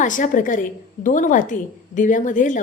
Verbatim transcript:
अशा प्रकारे दोन वाती दिव्यामध्ये